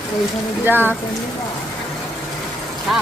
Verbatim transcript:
যাক